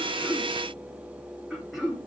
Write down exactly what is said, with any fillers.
(no speech)